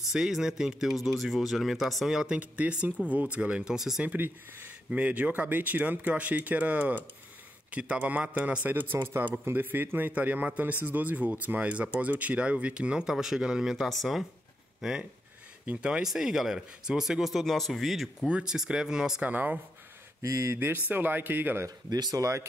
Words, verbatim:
seis, né? Tem que ter os doze volts de alimentação e ela tem que ter cinco volts, galera. Então você sempre mede. Eu acabei tirando porque eu achei que era... que tava matando, a saída de som estava com defeito, né? E estaria matando esses doze volts. Mas após eu tirar, eu vi que não estava chegando a alimentação, né? Então é isso aí, galera. Se você gostou do nosso vídeo, curte, se inscreve no nosso canal. E deixe seu like aí, galera. Deixe seu like.